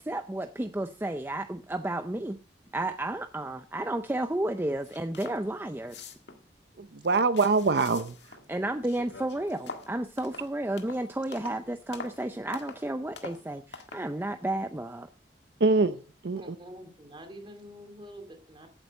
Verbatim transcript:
accept what people say I, about me. I, uh-uh. I don't care who it is, and they're liars. Wow, wow, wow. And I'm being for real. I'm so for real. Me and Toya have this conversation. I don't care what they say. I am not bad love. Mm. Mm-hmm. Not even a little bit. Not